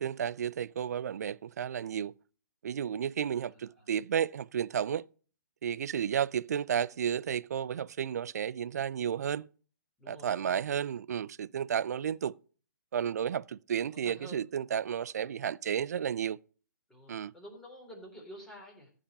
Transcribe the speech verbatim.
Tương tác giữa thầy cô và bạn bè cũng khá là nhiều. Ví dụ như khi mình học trực tiếp ấy, học truyền thống ấy, thì cái sự giao tiếp tương tác giữa thầy cô với học sinh nó sẽ diễn ra nhiều hơn, Đúng à, rồi, thoải mái hơn, ừm, sự tương tác nó liên tục. Còn đối với học trực tuyến nó thì, à, thân cái hơn. sự tương tác nó sẽ bị hạn chế rất là nhiều. Đúng rồi, Ừm. nó giống giống gần giống kiểu yêu xa ấy nhỉ?